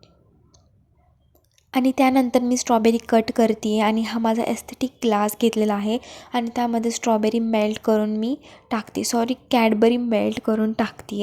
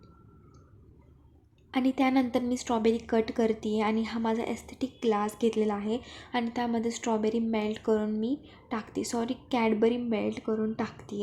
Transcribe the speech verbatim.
आणि त्यानंतर मी strawberry cut करते आहे आणि हा माझा एस्थेटिक ग्लास घेतलेला आहे आणि त्यामध्ये स्ट्रॉबेरी मेल्ट करून मी टाकते सॉरी कॅडबरी मेल्ट करून टाकते